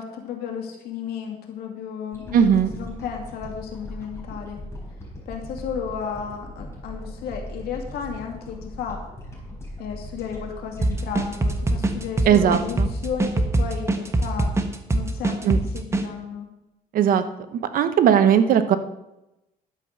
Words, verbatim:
Porta proprio allo sfinimento, proprio Mh-mh. non pensa alla tua salute mentale, pensa solo a a allo studiare. In realtà neanche ti fa, ehm, studiare qualcosa di pratico, ti fa studiare solo Esatto. soluzioni che poi in realtà non sempre ti Mh. serviranno. Esatto. Ma anche banalmente la co